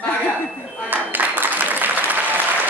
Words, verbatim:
I got it. I got it.